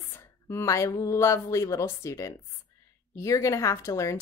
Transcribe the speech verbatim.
my lovely little students, you're going to have to learn